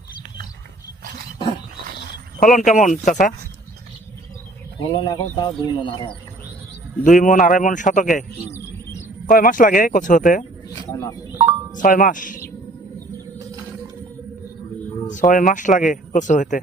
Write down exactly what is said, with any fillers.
ফলন কেমন চাচা? ফলন এখন তাও দুই মন আড়াই দুই মন আড়াই মন শতকে। কয় মাস লাগে কচু হতে? ছয় মাস ছয় মাস লাগে কচু হতে।